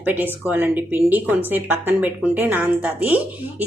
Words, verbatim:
పెట్టేసుకోవాలండి పిండి కొంచెంసేపు పక్కన పెట్టుకుంటే నానుతుంది.